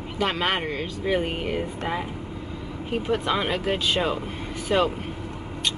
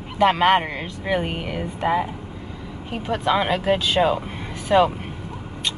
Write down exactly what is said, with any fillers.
that matters, really, is that he puts on a good show. So